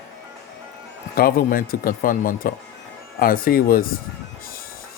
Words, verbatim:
government to confront Montauk, as he was